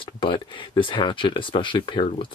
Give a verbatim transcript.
But this hatchet, especially paired with